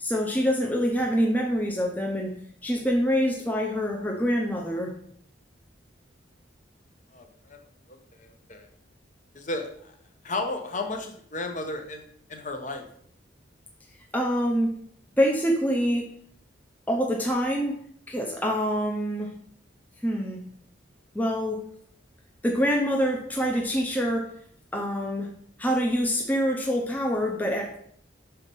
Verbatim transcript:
So she doesn't really have any memories of them, and she's been raised by her, her grandmother. Oh, okay, okay. Is that how how much is the grandmother in in her life? Um, basically all the time, because, um, hmm, well, the grandmother tried to teach her um, how to use spiritual power, but at